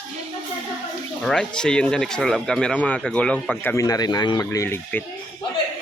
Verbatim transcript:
Alright, see you in the next roll of camera mga kagulong pag kami na rin ang magliligpit.